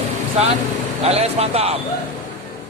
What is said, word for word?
San alias mantap.